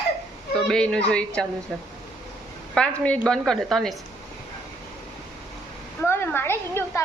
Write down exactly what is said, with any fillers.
તો બેયનું જોઈ ચાલુ છે. પાંચ મિનિટ બંધ કરી દે તનિષ. મમ્મી મારે વિડિયો